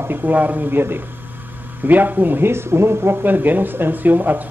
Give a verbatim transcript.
partikulární vědy. Kviacum his unum quoque genus ensium ad